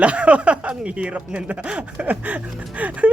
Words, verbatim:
Ang hirap nila.